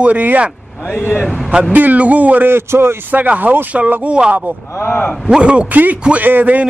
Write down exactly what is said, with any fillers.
وريان هدي اللي جو وريتشو إساقا هوشا اللي جو وابو وحو كيكو إيدين